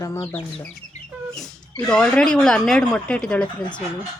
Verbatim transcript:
ಅಮ್ಮ ಬಂದ್ಲು. ಇದು ಆಲ್ರೆಡಿ ಇವಳು ಹನ್ನೆರಡು ಮೊಟ್ಟೆ ಇಟ್ಟಿದ್ದಾಳೆ ಫ್ರೆಂಡ್ಸ್. ಇವಳು